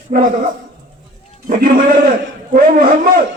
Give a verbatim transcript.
ও Mohammad